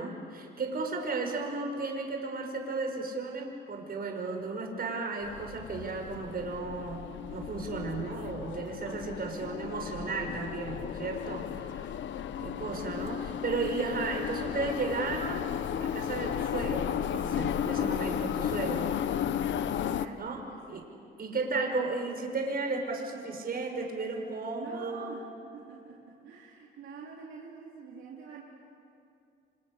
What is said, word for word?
Qué cosas que a veces uno tiene que tomar ciertas decisiones porque, bueno, donde uno está hay cosas que ya como que no, no funcionan, ¿no? O tienes esa situación emocional también, ¿cierto? Qué cosa, ¿no? Pero, y ajá, entonces ustedes llegaron a casa de tu suegro, en ese momento, tu suegro, ¿no? ¿Y, y qué tal? ¿Cómo- y ¿Si tenían el espacio suficiente? ¿Estuvieron cómodos? No, no, no tenía tiempo suficiente.